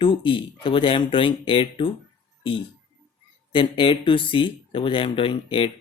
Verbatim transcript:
to E. Suppose I am drawing A to E. Then A to C. Suppose I am drawing A